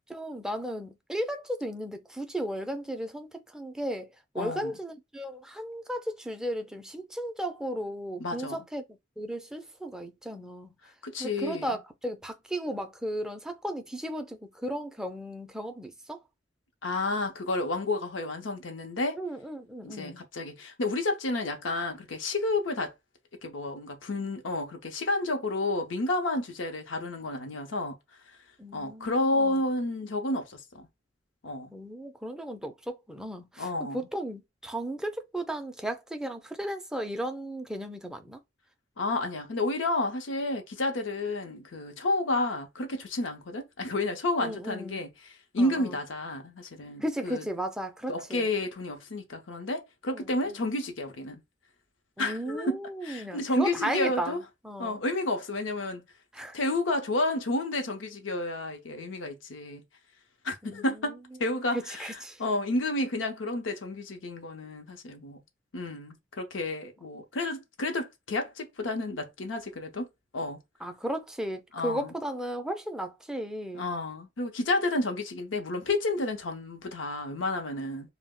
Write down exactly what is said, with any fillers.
좀 나는 일간지도 있는데 굳이 월간지를 선택한 게 어, 월간지는 좀 한 가지 주제를 좀 심층적으로 맞아. 분석해서 글을 쓸 수가 있잖아. 근데 그러다가 그치. 갑자기 바뀌고 막 그런 사건이 뒤집어지고 그런 경, 경험도 있어? 아, 그걸 원고가 거의 완성됐는데, 응, 응, 응, 이제 응. 갑자기. 근데 우리 잡지는 약간 그렇게 시급을 다, 이렇게 뭔가 분, 어, 그렇게 시간적으로 민감한 주제를 다루는 건 아니어서, 어, 음. 그런 적은 없었어. 어, 오, 그런 적은 또 없었구나. 어. 보통 정규직보단 계약직이랑 프리랜서 이런 개념이 더 많나? 아, 아니야. 근데 오히려 사실 기자들은 그 처우가 그렇게 좋지는 않거든? 아니, 왜냐면 처우가 안 응, 좋다는 응. 게 어, 임금이 어. 낮아, 사실은. 그치, 그치, 그, 맞아. 그 그렇지. 업계에 돈이 없으니까. 그런데 그렇기 응, 때문에 응. 정규직이야, 우리는. 음, 근데 야, 그거 정규직이어도, 다행이다. 어, 어. 의미가 없어. 왜냐면 대우가 좋아, 좋은데 정규직이어야 이게 의미가 있지. 음, 대우가, 그치, 그치. 어, 임금이 그냥 그런데 정규직인 거는 사실 뭐, 음, 그렇게 뭐, 그래도, 그래도 계약직보다는 낫긴 하지, 그래도. 어. 아, 그렇지. 어, 그것보다는 훨씬 낫지. 어. 그리고 기자들은 정규직인데, 물론 필진들은 전부 다 웬만하면은